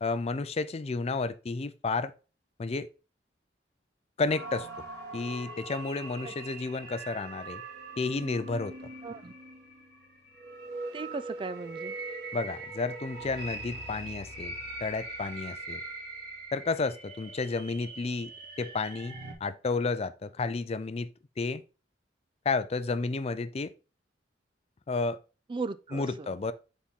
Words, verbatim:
अ, मनुष्याच्या जीवनावरतीही फार म्हणजे कनेक्ट असतो, की त्याच्यामुळे मनुष्याचं जीवन कसं राहणार आहे, तेही निर्भर होतं. हां. ते कसं काय म्हणजे? बघा, जर तुमच्या नदीत पाणी असेल, तळ्यात पाणी असेल, तर कसं असतं तुमच्या जमिनीतली ते पाणी आटवलं जातं. खाली जमिनीत ते काय होतं जमिनीमध्ये ते अ, मुरतं असं. मुरतं. बरं.